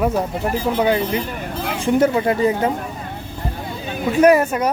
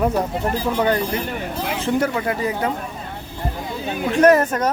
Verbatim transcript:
बटाटे पण बघा एवढी सुंदर बटाटे एकदम. कुठलं आहे सगळं?